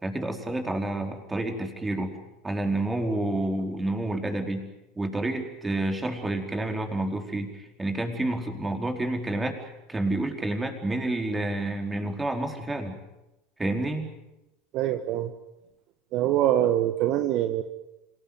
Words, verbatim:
فأكيد أثّرت على طريقة تفكيره، على نموّه نموّه الأدبي، وطريقة شرحه للكلام اللي هو كان مكتوب فيه. يعني كان في مخصو موضوع كبير من الكلمات، كان بيقول كلمات من ال من المجتمع المصري فعلًا، فاهمني؟ أيوه فاهمك. ده هو وكمان يعني